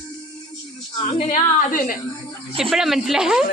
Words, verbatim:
അങ്ങനെയാ അത് തന്നെ ഇപ്പഴാ മനസ്സിലായി.